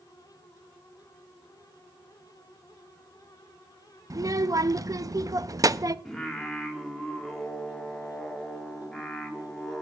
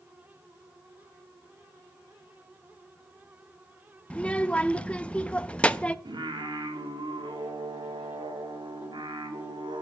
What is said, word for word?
No one, because he got so